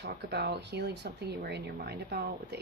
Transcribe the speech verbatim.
talk about healing something you were in your mind about with the